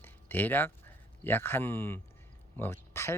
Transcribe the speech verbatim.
대략 약 한 뭐 팔